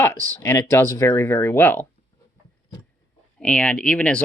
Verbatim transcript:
does, and it does very, very well. And even as